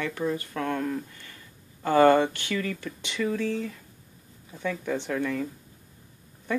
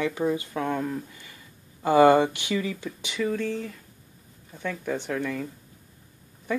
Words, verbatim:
diapers from uh, Cutie Patootie. I think that's her name.